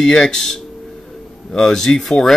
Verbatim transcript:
Z X uh, Z four